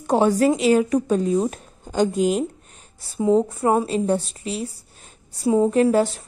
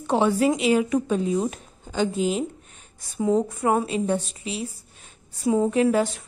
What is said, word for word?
causing air to pollute. Again, smoke from industries, smoke and dust